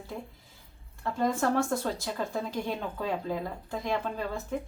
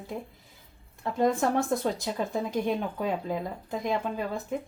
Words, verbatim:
ते आपल्याला समजतं स्वच्छ करताना की हे नको आहे आपल्याला, तर हे आपण व्यवस्थित